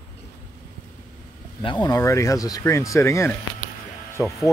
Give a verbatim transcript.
And that one already has a screen sitting in it. So four